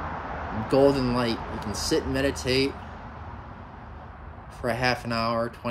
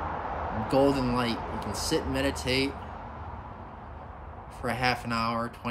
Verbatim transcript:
golden light. You can sit and meditate for a half an hour, twenty